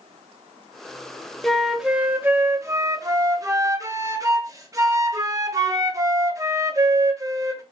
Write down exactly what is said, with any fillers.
(no speech)